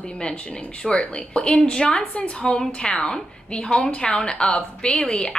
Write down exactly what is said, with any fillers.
be mentioning shortly. In Johnson's hometown, the hometown of Bailey,